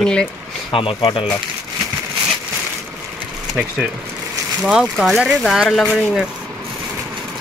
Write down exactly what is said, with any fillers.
ஆமாம் காட்டனில். Next wow கலரே வேறு லெவலுங்க.